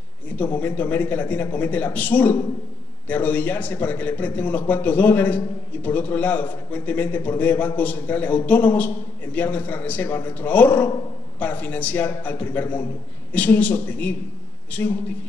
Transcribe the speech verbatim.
En estos momentos América Latina comete el absurdo de arrodillarse para que le presten unos cuantos dólares y por otro lado, frecuentemente por medio de bancos centrales autónomos, enviar nuestra reserva, nuestro ahorro para financiar al primer mundo. Eso es insostenible, eso es injustificable.